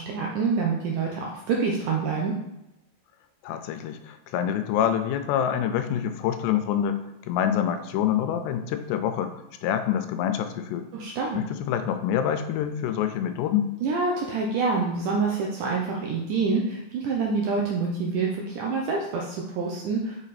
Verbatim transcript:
stärken, damit die Leute auch wirklich dranbleiben? Tatsächlich. Kleine Rituale wie etwa eine wöchentliche Vorstellungsrunde, gemeinsame Aktionen oder auch ein Tipp der Woche stärken das Gemeinschaftsgefühl. Ach, spannend. Möchtest du vielleicht noch mehr Beispiele für solche Methoden? Ja, total gern. Besonders jetzt so einfache Ideen, wie man dann die Leute motiviert, wirklich auch mal selbst was zu posten